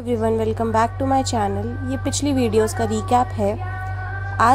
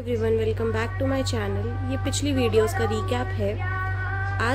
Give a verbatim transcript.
Everyone, welcome back to my channel. ये पिछली videos का रिकैप है।